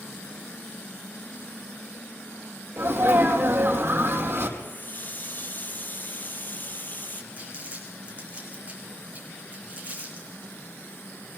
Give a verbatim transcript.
(no speech)